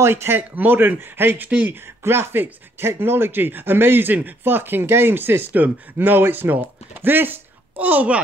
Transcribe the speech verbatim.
high-tech, modern, H D, graphics, technology, amazing fucking game system. No, it's not. This, alright.